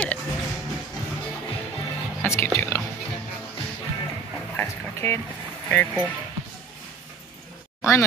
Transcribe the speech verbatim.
it. That's cute too, though. Plastic arcade. Very cool.